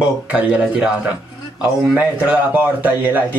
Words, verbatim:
bocca gliel'hai tirata. A un metro dalla porta gliel'hai tirata.